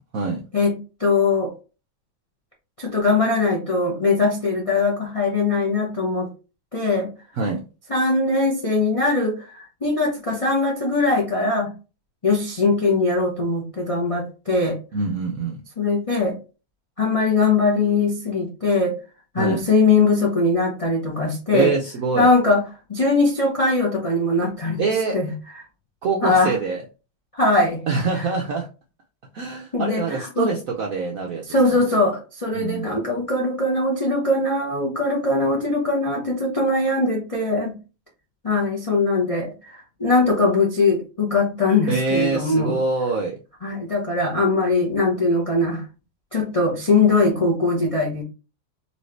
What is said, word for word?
はい。えっと、ちょっと頑張らないと目指している大学入れないなと思って、はい。さんねん生になるにがつかさんがつぐらいから、よし、真剣にやろうと思って頑張って、うんうんそれで、あんまり頑張りすぎて、あの、はい。睡眠不足になったりとかしえー、て、すごい。なんか、十二指腸潰瘍とかにもなったりしえー、て、高校生あ、で。はい。あれ、なんで、かストレスうとかでなるやつですそうそうか？そう。それでなうん。んか受かるかな、落ちるかな、受かるかな、落ちるかなってずっと悩んでて、はい、そんなんで、なんとか無事受かったんですけれえー、すども、ごい。はい、だからあんまり、なんていうのかな、ちょっとしんどい高校時代で